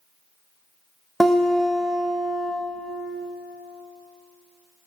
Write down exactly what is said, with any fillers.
(no speech)